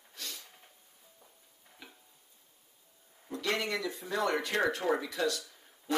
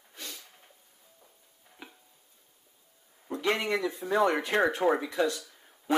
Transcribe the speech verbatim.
We're getting into familiar territory because when